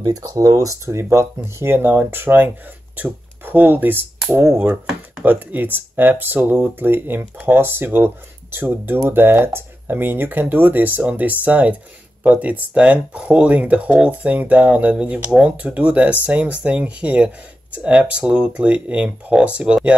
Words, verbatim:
a bit close to the button here. Now I'm trying to pull this over, but it's absolutely impossible to do that. I mean, you can do this on this side, but it's then pulling the whole thing down, and when you want to do that same thing here, it's absolutely impossible. Yeah,